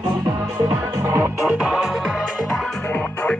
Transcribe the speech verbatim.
We'll be right back.